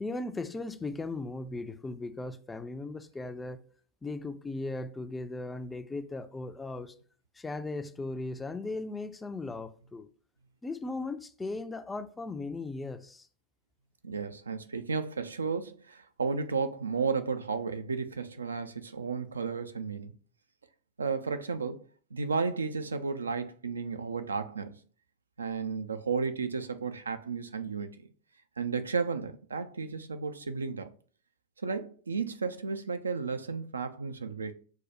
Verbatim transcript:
Even festivals become more beautiful because family members gather, they cook here together and decorate the old house, share their stories, and they'll make some laugh too. These moments stay in the heart for many years. Yes, and speaking of festivals, I want to talk more about how every festival has its own colors and meaning. Uh, for example, Diwali teaches about light winning over darkness, and the Holi teaches about happiness and unity, and Raksha Bandhan that teaches about sibling love. So, like each festival is like a lesson wrapped in celebrate.